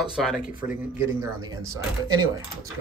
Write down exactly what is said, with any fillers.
outside. I keep forgetting getting there on the inside. But anyway, let's go.